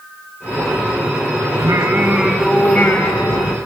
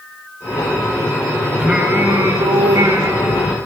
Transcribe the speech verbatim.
(no speech)